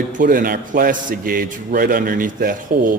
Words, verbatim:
We put in our plastic gauge right underneath that hole.